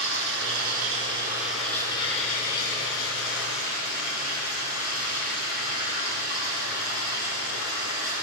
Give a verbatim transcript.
(no speech)